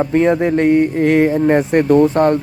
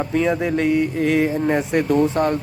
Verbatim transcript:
ਪੰਜਾਬੀਆਂ ਦੇ ਲਈ ਇਹ ਐਨ ਐਸ ਏ ਦੋ ਸਾਲ